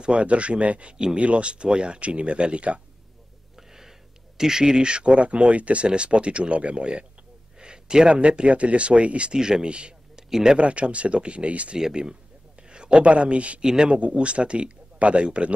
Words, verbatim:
Tvoja drži me i milost Tvoja čini me velika. Ti širiš korak moj, te se ne spotiču noge moje. Tjeram neprijatelje svoje i stižem ih, i ne vraćam se dok ih ne istrijebim. Obaram ih i ne mogu ustati, padaju pred